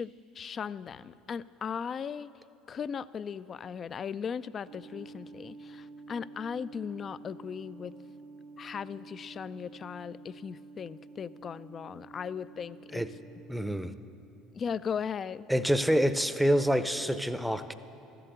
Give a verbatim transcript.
should shun them. And I could not believe what I heard. I learned about this recently, and I do not agree with having to shun your child if you think they've gone wrong. I would think it. Mm-hmm. Yeah, go ahead. It just it feels like such an arc.